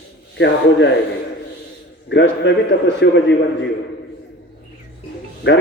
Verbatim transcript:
क्या हो जाएगी। गृहस्थ में भी तपस्या का जीवन जियो। घर